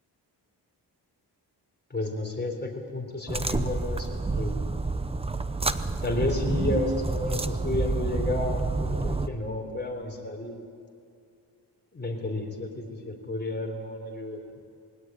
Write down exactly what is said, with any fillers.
Pues no sé hasta qué punto sea muy bueno eso, porque tal vez sí, a veces cuando uno está estudiando llega a un punto en el que no puede avanzar y la inteligencia artificial podría dar una buena ayuda, ¿no?